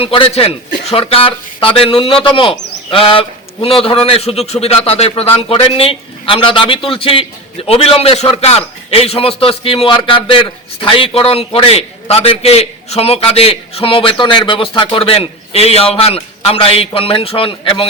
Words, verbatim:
করেছেন সরকার তাদের ন্যূনতম কোনো ধরনের সুযোগ সুবিধা তাদের প্রদান করেননি। আমরা দাবি তুলছি অবিলম্বে সরকার এই সমস্ত স্কিম ওয়ার্কারদের স্থায়ীকরণ করে তাদেরকে সমকাজে সমবেতনের ব্যবস্থা করবেন, এই আহ্বান আমরা এই কনভেনশন এবং